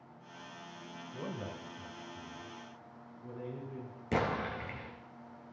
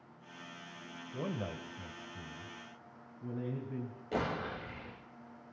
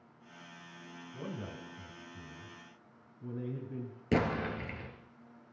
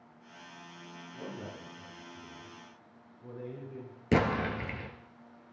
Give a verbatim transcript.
One night, it must seem, when they had been